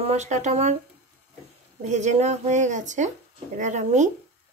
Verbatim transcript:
মশলাটা আমার ভেজে নেওয়া হয়ে গেছে। এবার আমি